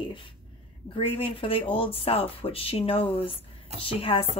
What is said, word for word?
grieving for the old self, which she knows she has to